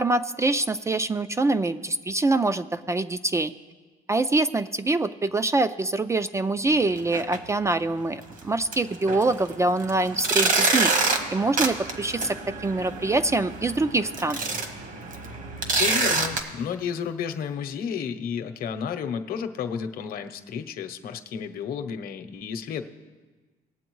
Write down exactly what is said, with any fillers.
Формат встреч с настоящими учеными действительно может вдохновить детей. А известно ли тебе, вот приглашают ли зарубежные музеи или океанариумы морских биологов для онлайн-встреч с детьми? И можно ли подключиться к таким мероприятиям из других стран? Все верно. Многие зарубежные музеи и океанариумы тоже проводят онлайн-встречи с морскими биологами и исследователями.